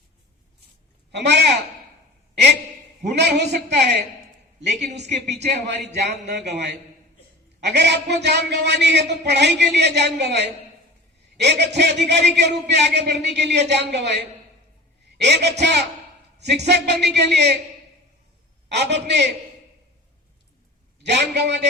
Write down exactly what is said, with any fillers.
हमारा एक हुनर हो सकता है, लेकिन उसके पीछे हमारी जान न गंवाए। अगर आपको जान गंवानी है तो पढ़ाई के लिए जान गंवाए, एक अच्छे अधिकारी के रूप में आगे बढ़ने के लिए जान गंवाए, एक अच्छा शिक्षक बनने के लिए आप अपने जान गंवा दे।